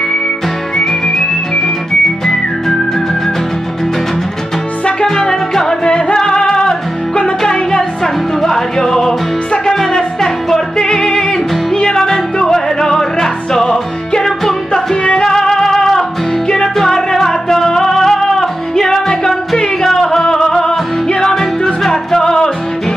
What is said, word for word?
Sácame del corredor cuando caiga el santuario. Sácame de este fortín, llévame en tu vuelo raso. Quiero un punto ciego, quiero tu arrebato. Llévame contigo, llévame en tus brazos.